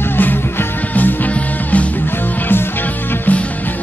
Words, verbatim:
(no speech)